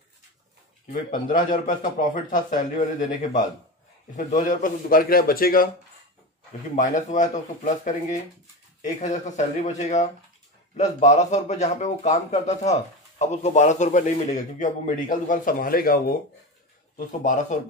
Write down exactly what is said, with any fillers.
कि भाई पंद्रह हजार रुपये इसका प्रॉफिट था सैलरी वाले देने के बाद, इसमें दो हजार रुपये दुकान किराया बचेगा क्योंकि माइनस हुआ है तो उसको प्लस करेंगे। एक हजार का सैलरी बचेगा प्लस बारह सौ रुपये जहाँ पे वो काम करता था, अब उसको बारह सौ रुपये नहीं मिलेगा क्योंकि अब वो मेडिकल दुकान संभालेगा वो, तो उसको बारह सौ रुपये